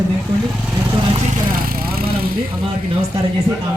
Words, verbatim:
మేల్కొని ఎంతో నచ్చి ఇక్కడ ఆహ్వానం ఉంది. అమ్మవారికి నమస్కారం చేసి